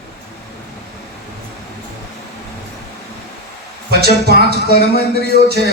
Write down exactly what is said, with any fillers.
પછી પાંચ કર્મ ઇન્દ્રિયો છે.